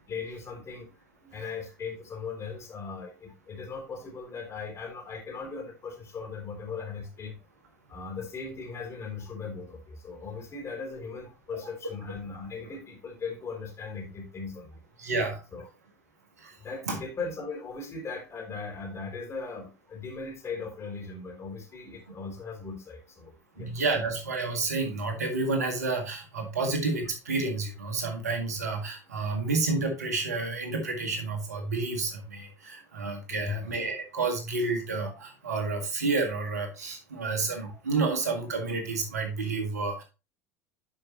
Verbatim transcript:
claiming something and I pay to someone else, uh, it, it is not possible that I am not, I cannot be one hundred percent sure that whatever I have explained, uh, the same thing has been understood by both of you. So obviously that is a human perception, and uh, negative people tend to understand negative things only. Yeah. So that depends. I mean, obviously that uh, that, uh, that is the demerit side of religion, but obviously it also has good side. So yeah. Yeah, that's why I was saying not everyone has a, a positive experience. You know, sometimes uh, uh, misinterpretation interpretation of uh, beliefs uh, may uh, ca- may cause guilt uh, or uh, fear, or uh, uh, some, you know, some communities might believe. Uh,